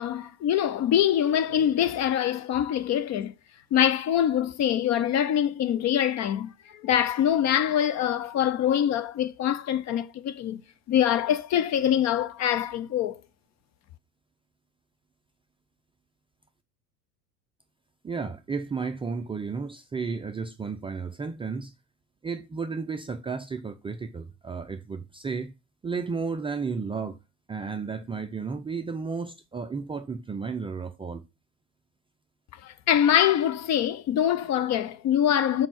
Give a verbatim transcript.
You know, being human in this era is complicated. My phone would say you are learning in real time. That's no manual uh, for growing up with constant connectivity. We are still figuring out as we go. Yeah, if my phone could, you know, say uh, just one final sentence, it wouldn't be sarcastic or critical. Uh, it would say, late more than you log. And that might, you know, be the most uh, important reminder of all. And mine would say, don't forget, you are